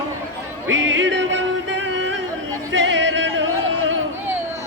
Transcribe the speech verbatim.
வீடு வந்து சேரணும்